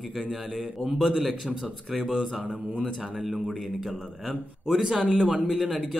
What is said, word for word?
കഴിഞ്ഞാല് ഒമ്പത് ലക്ഷം സബ്സ്ക്രൈബേഴ്സ് ആണ് മൂന്ന് ചാനലിലും കൂടി എനിക്കുള്ളത്. ഒരു ചാനലിൽ വൺ മില്യൺ അടിക്കുക